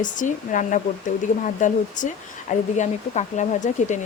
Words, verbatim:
এসেছি রান্না করতে। ওদিকে ভাত ডাল হচ্ছে আর এদিকে আমি একটু কাঁকড়া ভাজা কেটে